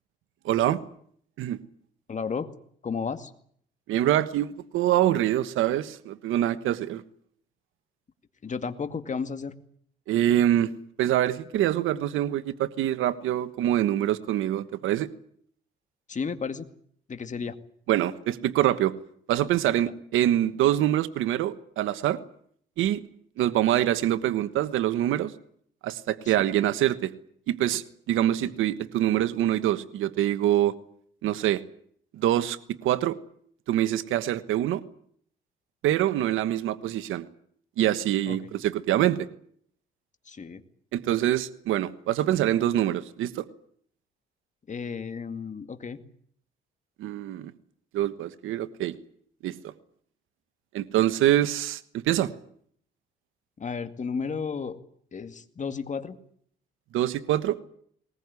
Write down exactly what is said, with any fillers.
Hola. Hola, bro, ¿cómo vas? Miembro, aquí un poco aburrido, ¿sabes? No tengo nada que hacer. Yo tampoco, ¿qué vamos a hacer? Em, pues a ver si querías jugar, no sé, un jueguito aquí rápido como de números conmigo, ¿te parece? Sí, me parece. ¿De qué sería? Bueno, te explico rápido. Vas a pensar en, en dos números primero al azar y nos vamos a ir haciendo preguntas de los números hasta que Sí. alguien acerte. Y pues, digamos, si tu, tu número es uno y dos y yo te digo, no sé, dos y cuatro, tú me dices que acerte uno, pero no en la misma posición. Y así Ok. consecutivamente. Sí. Entonces, bueno, vas a pensar en dos números, ¿listo? Eh, ok. Mm, yo los voy a escribir, ok, listo. Entonces, empieza. A ver, ¿tu número es dos y cuatro? Dos y cuatro.